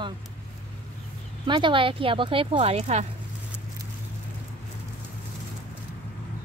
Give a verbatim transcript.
มาจะไว้เขียวบ่เคยพอเลยค่ะ